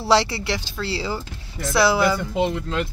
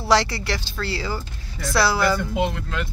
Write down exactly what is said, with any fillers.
like a gift for you. Yeah, so that, that's um, a hole with mud.